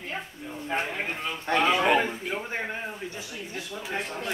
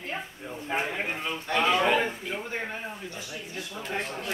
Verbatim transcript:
Yep. You know, over there now, we just, just went back to